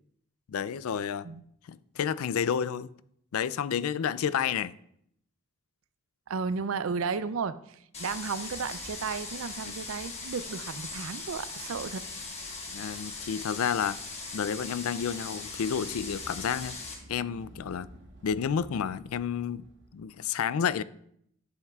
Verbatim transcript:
Đấy rồi à, thế là thành giày đôi thôi. Đấy xong đến cái đoạn chia tay này. Ờ nhưng mà ừ đấy đúng rồi, đang hóng cái đoạn chia tay, thế làm sao chia tay được được hẳn một tháng thôi ạ, sợ thật. À, thì thật ra là đợt đấy bọn em đang yêu nhau, thí dụ chị cảm giác nhé, em kiểu là đến cái mức mà em sáng dậy này,